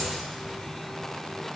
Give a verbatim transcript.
(no speech)